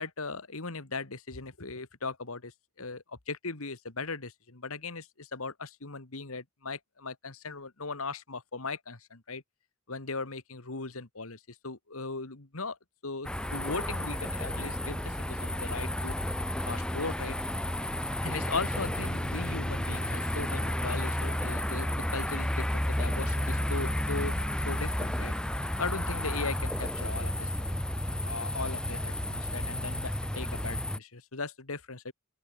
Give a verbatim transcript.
that uh, even if that decision, if we- if we talk about is uh, objectively is a better decision, but again it's, it's about us human being, right? My my consent, no one asked ma- for my consent, right? When they were making rules and policies. So uh, no, so through voting we can actually give the citizens the right to to cast vote, right? And it's also again we human beings have so many morality, the, the, the cultural difference, the diversity is so so so different, right? I don't think the A I can capture all of this, uh, all of their differences, right? And then ma- take a better decision. So that's the difference, right?